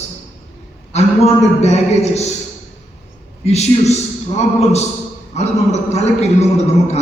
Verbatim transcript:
unwanted baggages, issues, problems അത് നമ്മുടെ തലയ്ക്ക് ഇരുന്നുകൊണ്ട് നമുക്ക്